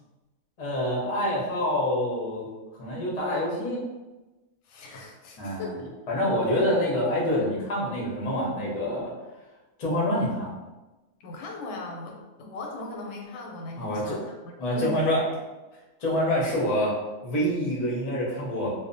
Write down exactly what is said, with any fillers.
呃，爱好可能就打打游戏。嗯，反正我觉得那个，哎，对了，你看过那个什么吗？那个《甄嬛传》，你看过吗？我看过呀，我我怎么可能没看过呢？你啊，这讲的，我呃，《甄嬛传》，《甄嬛传》是我唯一一个应该是看过。